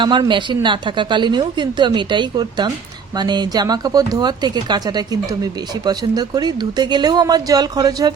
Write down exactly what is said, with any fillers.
আমার মেশিন না থাকাকালীনেও কিন্তু আমি এটাই করতাম, মানে জামা কাপড় ধোয়ার থেকে কাচাটা কিন্তু আমি বেশি পছন্দ করি। ধুতে গেলেও আমার জল খরচ হবে,